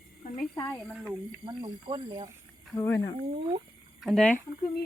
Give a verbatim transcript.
มันไม่ใช่มันหลงมันหลงก้นแล้วเฮ้ยน่ะอันใดมันคือมี